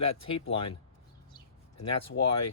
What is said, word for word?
that tape line, and that's why